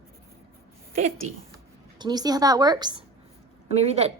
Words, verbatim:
fifty. Can you see how that works? Let me read that